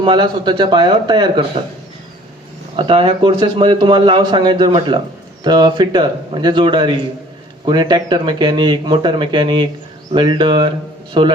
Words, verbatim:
तुम्हाला स्वतःच्या पायावर तयार करतात. आता ह्या कोर्सेसमध्ये तुम्हाला नाव सांगायचं जर म्हटलं तर फिटर म्हणजे जोडारी, कोणी tractor mechanic, motor mechanic, welder, solar